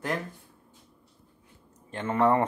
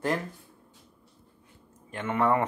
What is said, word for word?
Then ya nomás vamos